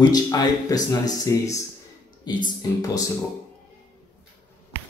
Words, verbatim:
which I personally says it's impossible.